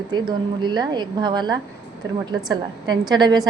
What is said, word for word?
ते दोन मुलीला एक भावाला. तर म्हटलं चला त्यांच्या डब्यासाठी